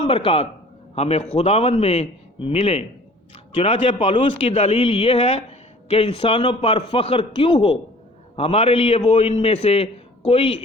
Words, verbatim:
बरक़ात हमें खुदावंद में मिलें। चुनांचे पौलुस की दलील ये है कि इंसानों पर फ़ख्र क्यों हो, हमारे लिए वो इनमें से कोई